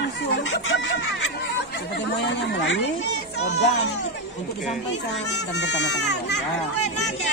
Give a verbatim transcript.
Seperti moyang yang melalui kodam untuk disampaikan dan bertanda tangan warga.